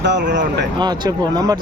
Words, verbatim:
కూడా ఉంటాయి. చెప్పు నంబర్